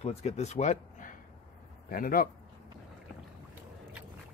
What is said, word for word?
Let's get this wet, pan it up.